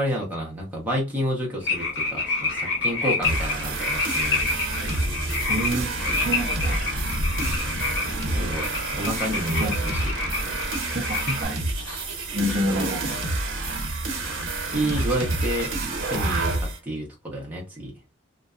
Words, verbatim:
あれなのかな、なんかばい菌を除去するっていうか殺菌効果みたいなのがあるんだよね。うん、お腹にもいいらしいし、言われて手に入れたっていうところだよね。次